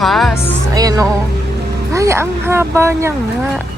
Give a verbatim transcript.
As, ayun o. Ay, ang haba niya nga.